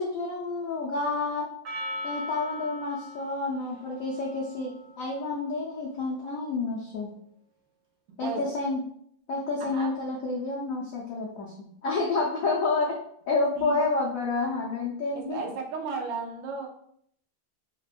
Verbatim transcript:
Sejujurnya lugar, eh, tama non sono, perché sai che sì, ai bambini cantan no sé. Este se, este señor que lo escribió, no sé qué le pasó. Ay, la peor. Es un Sí, poema, pero ajá, no está, entendí. está como hablando